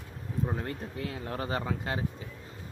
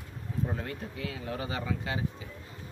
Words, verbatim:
un problemita aquí en la hora de arrancar este